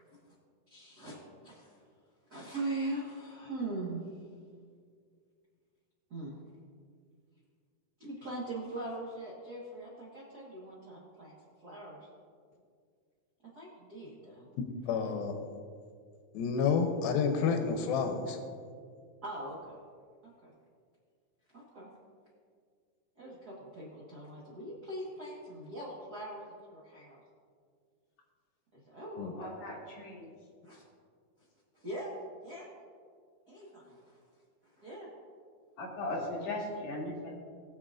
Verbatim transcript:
Ой, hmm. You planting flowers yet, Jeffrey? I think I told you one time to plant some flowers. I think you did, though. Uh, no, I didn't plant no flowers. Oh, okay. Okay. Okay. There's a couple of people that told me, I said, will you please plant some yellow flowers in your house? I said, oh, Mm. okay. What about trees? Yeah, yeah, anything. Yeah. I've got a suggestion if it